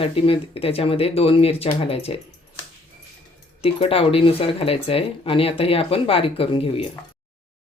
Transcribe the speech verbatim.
साठी त्याच्यामध्ये दोन मिरच्या घालायच्या आहेत. तिखट आवडीनुसार घालायचं आहे आणि आता हे आपण बारीक करून घेऊया.